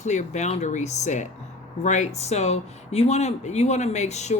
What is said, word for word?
clear boundary set, right? So you want to you want to make sure